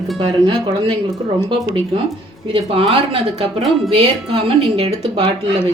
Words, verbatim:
இது பாருங்கள், குழந்தைங்களுக்கு ரொம்ப பிடிக்கும். இது இப்போ ஆறுனதுக்கப்புறம் வேர்க்காமல் நீங்கள் எடுத்து பாட்டிலில்